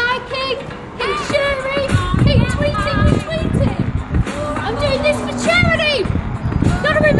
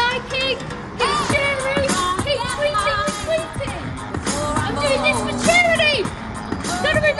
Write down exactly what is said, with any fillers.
Liking, keep sharing, keep tweeting, retweeting. I'm doing this for charity. Gotta remember.